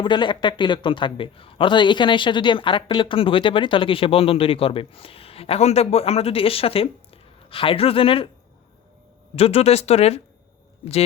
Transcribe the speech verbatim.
অরবিটালে একটা একটা ইলেকট্রন থাকবে, অর্থাৎ এখানে এসে যদি আমি আরেকটা ইলেকট্রন ঢুকাইতে পারি তাহলে কি সে বন্ধন তৈরি করবে। এখন দেখব আমরা যদি এর সাথে হাইড্রোজেনের যোজ্যতা স্তরের যে